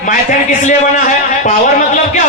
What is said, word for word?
माइथन किस लिए बना है? पावर मतलब क्या